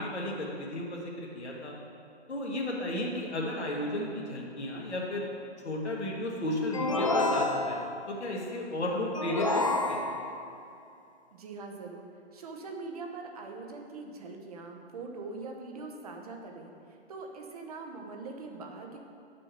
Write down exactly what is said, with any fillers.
वाली गतिविधियों का ज़िक्र किया था। तो ये बताइए कि अगर आयोजन की झलकियाँ या फिर छोटा वीडियो सोशल मीडिया पर साझा करें, तो क्या इससे और लोग प्रेरित हो सकते हैं? जी हाँ, जरूर। सोशल मीडिया पर आयोजन की झलकियां, फोटो या वीडियो साझा करें, तो इससे ना मोहल्ले के बाहर के